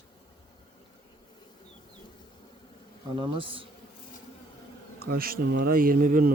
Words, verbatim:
Anamız kaç numara? yirmi bir numara.